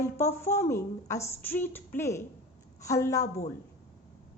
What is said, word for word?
performing a street play, Halla Bol.